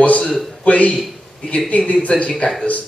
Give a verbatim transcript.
我是归义，一个定定真情改革史。